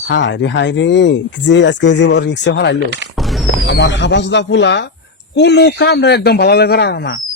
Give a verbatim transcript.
হায় রে হায় রে, যে আজকে যে রিক্সা হারাইলো আমার হাবাসদা ফুলা, কোনো কাম একদম ভালো লাগে না।